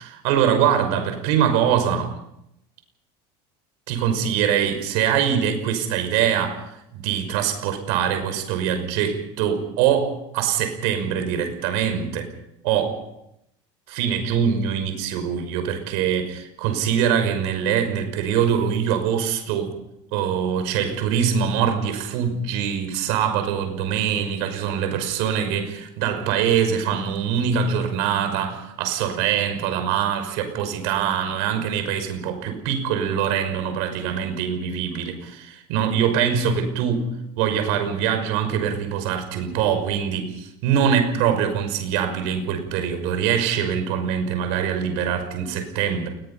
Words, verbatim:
Allora, guarda, per prima cosa ti consiglierei, se hai ide- questa idea di trasportare questo viaggetto o a settembre direttamente o fine giugno, inizio luglio, perché considera che nelle- nel periodo luglio-agosto oh, c'è il turismo mordi e fuggi il sabato, domenica, ci sono le persone che dal paese fanno un'unica giornata a Sorrento, ad Amalfi, a Positano e anche nei paesi un po' più piccoli lo rendono praticamente invivibile. No, io penso che tu voglia fare un viaggio anche per riposarti un po', quindi non è proprio consigliabile in quel periodo. Riesci eventualmente magari a liberarti in settembre.